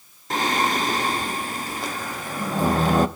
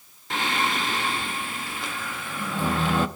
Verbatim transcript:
(no speech)